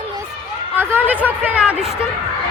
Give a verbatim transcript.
Az önce çok fena düştüm.